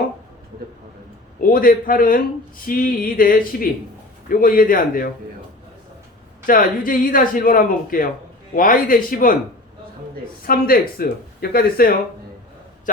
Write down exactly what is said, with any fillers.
오 대 팔은 씨 이 대 십이. 요거 이해돼야 안 돼요? 자, 유제 이 다시 일 번 한번 볼게요. y 대 십은 삼 대 x. 여기까지 됐어요? 네.